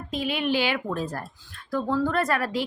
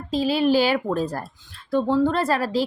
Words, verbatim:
তিলের লেয়ার পড়ে যায়। তো বন্ধুরা যারা দেখ